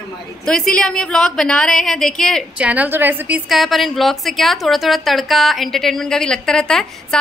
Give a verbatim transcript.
तो इसीलिए हम ये व्लॉग बना रहे हैं। देखिए चैनल तो रेसिपीज का है, पर इन व्लॉग से क्या थोड़ा थोड़ा तड़का एंटरटेनमेंट का भी लगता रहता है।